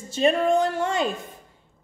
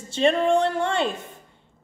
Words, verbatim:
general in life.